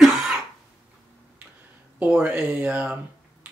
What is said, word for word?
or a um,